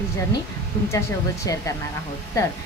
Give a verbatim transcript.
Journey तुमच्यासोबत share करणार आहोत। तर